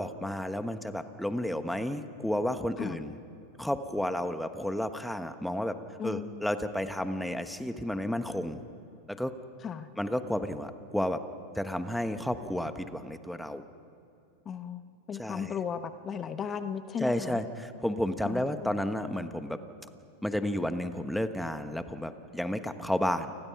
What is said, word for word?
ออกมาแล้วมันจะแบบล้มเหลวไหมกลัวว่าคนอื่นค่ะครอบครัวเราหรือแบบคนรอบข้างอะมองว่าแบบเอออืมเราจะไปทำในอาชีพที่มันไม่มั่นคงแล้วก็ค่ะมันก็กลัวไปถึงว่ากลัวแบบจะทำให้ครอบครัวผิดหวังในตัวเราอ๋อเป็นคใช่ วามกลัวแบบหลายๆด้านมิใช่ไหมคะใช่ๆผมผมจำได้ว่าตอนนั้นน่ะเหมือนผมแบบมันจะมีอยู่วันหนึ่งผมเลิกงานแล้วผมแบบยังไม่กลับเข้าบ้าน